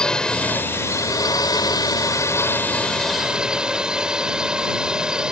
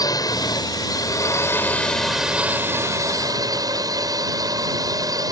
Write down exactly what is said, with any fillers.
(no speech)